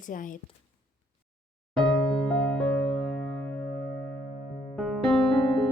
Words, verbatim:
आहेत.